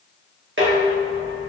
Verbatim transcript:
(no speech)